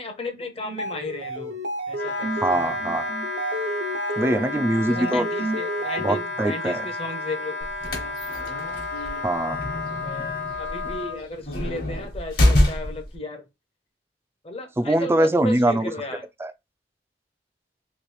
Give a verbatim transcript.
अपने अपने काम में माहिर हैं लोग, ऐसा तो हाँ, हाँ। वही है ना कि म्यूज़िक जैसे भी तो नाइंटीज़ के नाइंटी बहुत टाइप का नाइंटीज़ है। के सॉन्ग्स देख लो कितने हैं कि हाँ। अ, अभी भी अगर सुन लेते हैं ना तो ऐसा लगता है मतलब कि यार मतलब सुकून ऐसा तो होता है वैसे थोड़ा उन्हीं चिल गानों को कर रहे सुन हैं के आप। मिलता है।